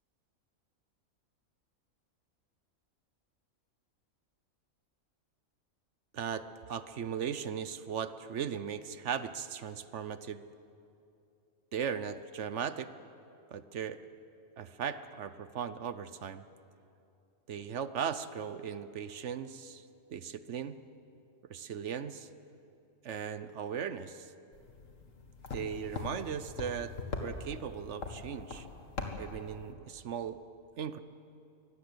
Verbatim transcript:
That accumulation is what really makes habits transformative. They're not dramatic, but their effect are profound over time. They help us grow in patience, discipline, resilience, and awareness. They remind us that we're capable of change, even in small increments.